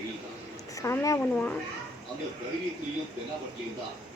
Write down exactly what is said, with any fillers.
செம்மையாக பண்ணுவான்.